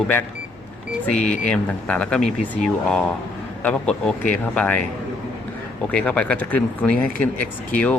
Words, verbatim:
แบ็ก ซี เอ็ม ต่างๆแล้วก็มี พี ซี ยู ออ แล้วพอกดโอเคเข้าไปโอเคเข้าไปก็จะขึ้นตรงนี้ให้ขึ้น Execute